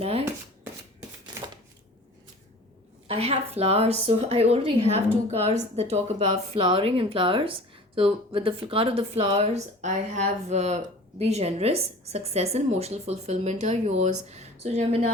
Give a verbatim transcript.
Then I have flowers, so I already have mm-hmm. two cards that talk about flowering and flowers. So with the card of the flowers, I have uh, be generous, success and emotional fulfillment are yours. So Gemini,